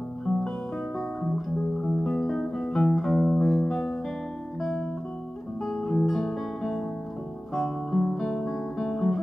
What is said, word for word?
(no speech)